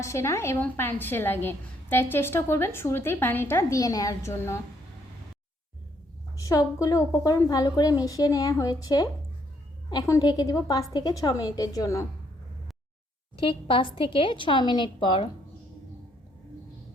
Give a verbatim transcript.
আসে না এবং পাঞ্চে লাগে, তাই চেষ্টা করবেন শুরুতেই পানিটা দিয়ে নেওয়ার জন্য। সবগুলো উপকরণ ভালো করে মিশিয়ে নেওয়া হয়েছে। এখন ঢেকে দিব পাঁচ থেকে ছ মিনিটের জন্য। ঠিক পাঁচ থেকে ছ মিনিট পর